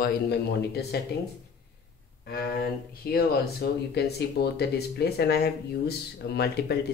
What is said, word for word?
in my monitor settings, and here also you can see both the displays, and I have used multiple